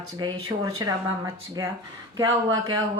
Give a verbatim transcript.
Much गई, शोर शराबा मच गया, क्या हुआ क्या हुआ।